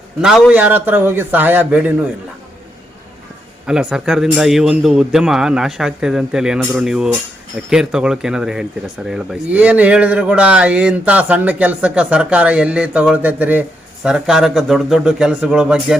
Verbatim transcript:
ನಾವು ಯಾರ ಹತ್ರ ಹೋಗಿ ಸಹಾಯ ಬೇಡಿನೂ ಇಲ್ಲ. ಅಲ್ಲ, ಸರ್ಕಾರದಿಂದ ಈ ಒಂದು ಉದ್ಯಮ ನಾಶ ಆಗ್ತಾಯಿದೆ ಅಂತೇಳಿ ಏನಾದರೂ ನೀವು ಕೇರ್ ತಗೊಳಕ್ಕೆ ಏನಾದರೂ ಹೇಳ್ತೀರಾ ಸರ್? ಹೇಳಬಯಸಿ. ಏನು ಹೇಳಿದ್ರು ಕೂಡ ಇಂಥ ಸಣ್ಣ ಕೆಲಸಕ್ಕೆ ಸರ್ಕಾರ ಎಲ್ಲಿ ತಗೊಳ್ತೈತೆ ರೀ? ಸರ್ಕಾರಕ್ಕೆ ದೊಡ್ಡ ದೊಡ್ಡ ಕೆಲಸಗಳ ಬಗ್ಗೆ